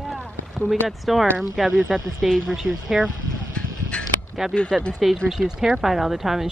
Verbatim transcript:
When we got Storm, Gabby was at the stage where she was terrified. Gabby was at the stage where she was terrified all the time, and